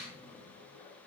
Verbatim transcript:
(no speech)